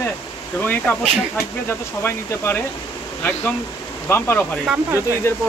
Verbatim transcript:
এবং এই কাপড়টা থাকবে যাতে সবাই নিতে পারে একদম বাম্পার অফারে, যেহেতু ঈদের